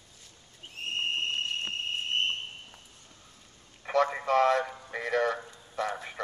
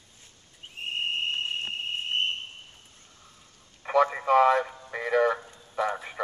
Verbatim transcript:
twenty-five meter backstrap.